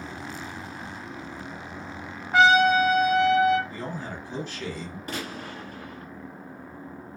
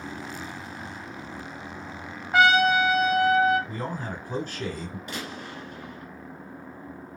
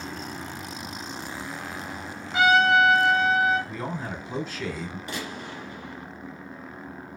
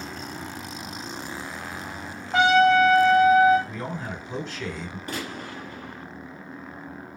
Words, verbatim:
We all had a close shave.